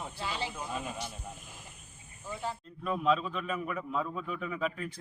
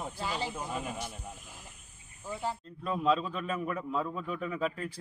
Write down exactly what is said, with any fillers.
ఇంట్లో మరుగుదొడ్లను కూడా మరుగుదొడ్లను కట్టించి